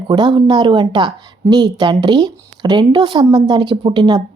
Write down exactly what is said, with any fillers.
కూడా ఉన్నారు అంట. నీ తండ్రి రెండో సంబంధానికి పుట్టిన